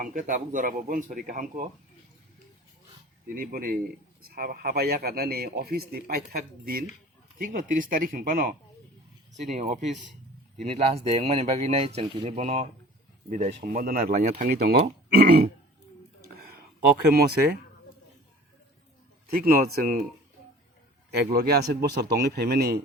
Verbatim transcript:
Hamke tabuk dora babon sorry ka hamko. Ini boni habaya karena ni office ni paithak din. Tik no tiris tarik hempa no. Sini office ini last day yang mana bagi nai cengkini bono bidai sombondana lanya tangi tongo. Koke mose. Tik no ceng eklogi asek bosor tongi pemeni